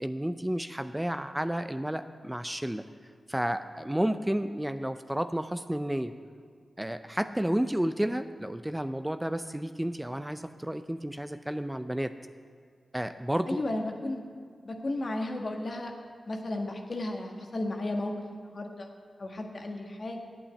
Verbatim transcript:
إن أنتِ مش حابّاه على المَلأ مع الشلّة، فممكن يعني لو افترضنا حُسن النيّة آآ، حتى لو أنتِ قُلتِ لها لو قُلتِ لها الموضوع ده بس ليكِ أنتِ أو أنا عايزة آخُد رأيِك أنتِ مش عايزة أتكلّم مع البنات آآ، برضه أيوه، أنا باكون باكون معاها وباقول لها مثلًا باحكي لها حصل معايا موقف النهارده أو حد قال لي حاجة